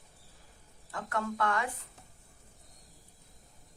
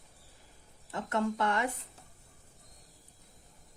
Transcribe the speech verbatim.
a compass,